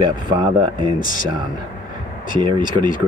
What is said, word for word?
about father and son. Thierry's got his